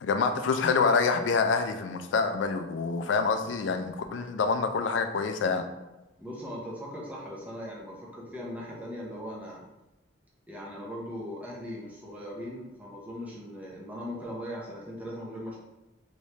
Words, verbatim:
جمعت فلوس حلوة اريح بيها اهلي في المستقبل، وفاهم قصدي يعني كل ضمننا كل حاجة كويسة يعني. بص، هو انت تفكر صح، بس انا يعني بفكر فيها من ناحية تانية، اللي هو انا يعني انا برضو اهلي مش صغيرين، فما اظنش ان ان انا ممكن اضيع سنتين ثلاثة من غير ما اشتغل.